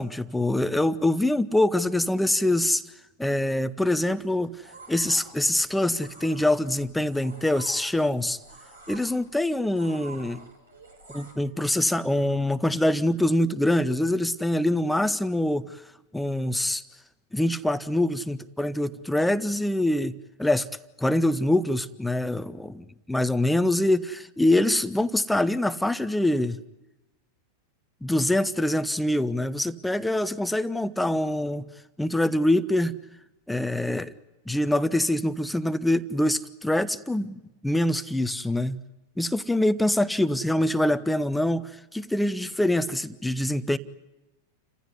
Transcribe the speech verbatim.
Tipo, eu, eu vi um pouco essa questão desses, é, por exemplo, esses, esses clusters que tem de alto desempenho da Intel, esses Xeons, eles não têm um, um, um processa- uma quantidade de núcleos muito grande. Às vezes eles têm ali no máximo uns vinte e quatro núcleos, com quarenta e oito threads e, aliás, quarenta e oito núcleos, né, mais ou menos, e, e eles vão custar ali na faixa de duzentos, trezentos mil, né? Você pega, você consegue montar um, um Threadripper é, de noventa e seis núcleos, cento e noventa e dois threads por menos que isso, né? Isso que eu fiquei meio pensativo, se realmente vale a pena ou não. O que que teria de diferença desse- de desempenho?